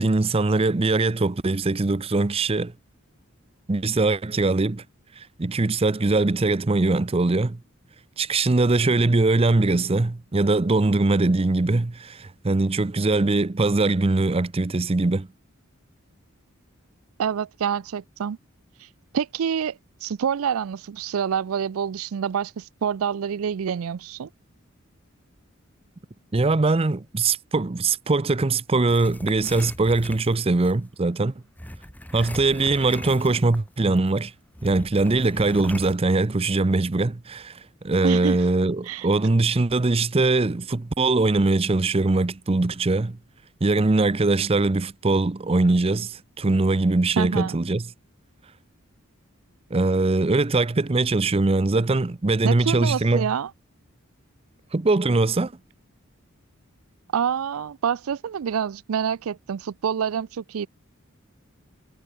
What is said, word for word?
din insanları bir araya toplayıp sekiz dokuz on kişi bir saat kiralayıp iki üç saat güzel bir T R T eventi oluyor. Çıkışında da şöyle bir öğlen birası ya da dondurma dediğin gibi. Yani çok güzel bir pazar günü aktivitesi gibi. Evet, gerçekten. Peki sporla aran nasıl bu sıralar? Voleybol dışında başka spor dallarıyla ilgileniyor musun? Ya ben spor, spor takım sporu, bireysel spor her türlü çok seviyorum zaten. Haftaya bir maraton koşma planım var. Yani plan değil de kaydoldum zaten, yer koşacağım mecburen. Ee, Onun dışında da işte futbol oynamaya çalışıyorum vakit buldukça. Yarın yine arkadaşlarla bir futbol oynayacağız. Turnuva gibi bir şeye Aha. katılacağız. Ee, Öyle takip etmeye çalışıyorum yani. Zaten Ne bedenimi turnuvası çalıştırmak. ya? Futbol turnuvası. Aa, bahsetsene birazcık, merak ettim. Futbollarım çok iyi.